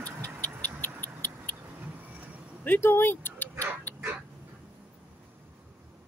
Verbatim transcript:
What are you doing?